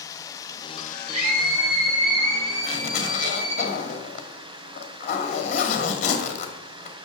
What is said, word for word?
(no speech)